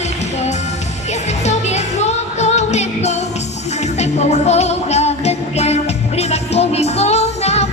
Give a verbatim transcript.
Jestem sobie słodką rybką, taką ogarnętkę, rybak złowił go na